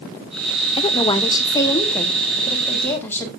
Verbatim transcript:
I don't know why they should say anything, but if they did, I should